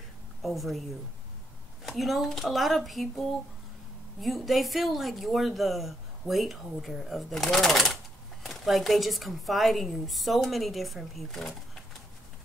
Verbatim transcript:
over you. You know, a lot of people, you they feel like you're the weight holder of the world. Like they just confide in you. So many different people.